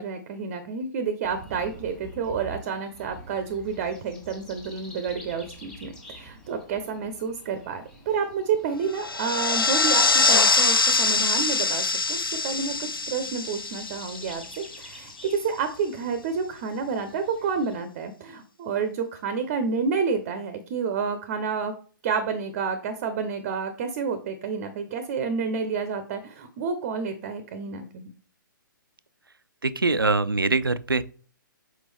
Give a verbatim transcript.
है कहीं ना कहीं, क्योंकि देखिए आप डाइट लेते थे और अचानक से आपका जो भी डाइट है एकदम संतुलन बिगड़ गया उस चीज़ में, तो आप कैसा महसूस कर पा रहे। पर आप मुझे पहले ना जो भी आपकी समस्या है उसका समाधान में बता सकते हैं। उससे पहले मैं कुछ प्रश्न पूछना चाहूँगी आपसे कि जैसे आपके घर पे जो खाना बनाता है वो कौन बनाता है, और जो खाने का निर्णय लेता है कि अ, खाना क्या बनेगा, कैसा बनेगा, कैसे होते हैं कहीं ना कहीं, कैसे निर्णय लिया जाता है, वो कौन लेता है कहीं ना कहीं। देखिए अ, मेरे घर पे